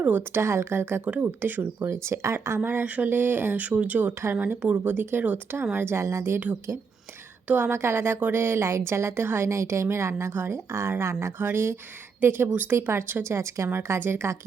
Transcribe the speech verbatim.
রোদটা হালকা হালকা করে উঠতে শুরু করেছে। আর আমার আসলে সূর্য ওঠার মানে পূর্ব দিকে রোদটা আমার জানলা দিয়ে ঢোকে, তো আমাকে আলাদা করে লাইট জ্বালাতে হয় না এই টাইমে রান্নাঘরে। আর রান্নাঘরে দেখে বুঝতেই পারছো যে আজকে আমার কাজের কাকি